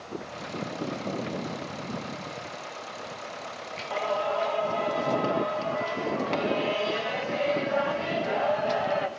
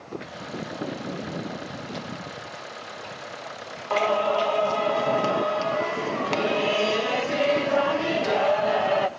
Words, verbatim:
(no speech)